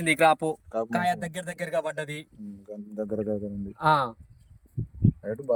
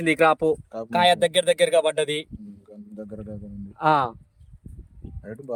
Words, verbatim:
Crop కాయ దగ్గర దగ్గరగా పడ్డది.